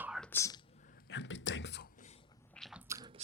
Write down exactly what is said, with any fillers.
hearts and be thankful.